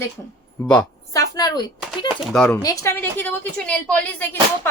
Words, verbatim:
দেখুন বাহ সাফনার উইথ, ঠিক আছে দারুন। নেক্সট আমি দেখিয়ে দেবো কিছু নেল পলিশ দেখিয়ে দেবো